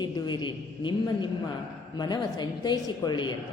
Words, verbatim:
ಇದುವಿರಿ, ನಿಮ್ಮ ನಿಮ್ಮ ಮನವ ಸಂತೈಸಿಕೊಳ್ಳಿ ಅಂತ.